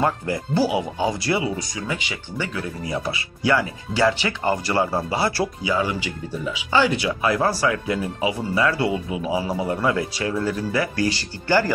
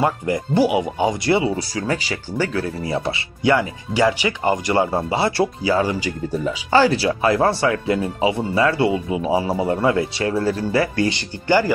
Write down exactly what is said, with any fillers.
ve bu avı avcıya doğru sürmek şeklinde görevini yapar. Yani gerçek avcılardan daha çok yardımcı gibidirler. Ayrıca hayvan sahiplerinin avın nerede olduğunu anlamalarına ve çevrelerinde değişiklikler